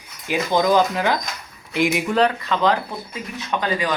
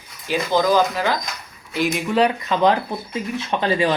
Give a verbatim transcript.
এরপরেও আপনারা এই রেগুলার খাবার প্রত্যেকদিন সকালে দেওয়ার